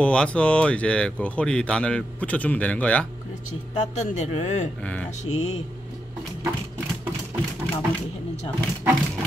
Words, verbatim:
와서 이제 그 허리단을 붙여주면 되는 거야? 그렇지. 땄던 데를 네. 다시 마무리하는 작업.